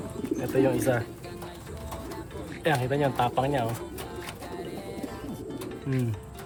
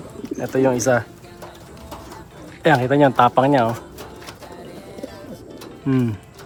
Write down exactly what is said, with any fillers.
Ito yung isa. Ayan, kita nyo, tapang niya oh. Hmm.